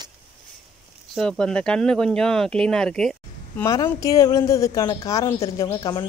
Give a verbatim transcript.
So இப்போ அந்த கண்ணு கொஞ்சம் க்ளீனாக இருக்குது. மரம் கீழே விழுந்ததுக்கான காரணம் தெரிஞ்சவங்க கமெண்ட்